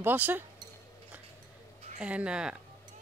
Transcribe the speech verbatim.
Bossen. En uh,